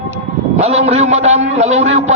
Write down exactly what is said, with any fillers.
Halong Riu Madam, Halong Riu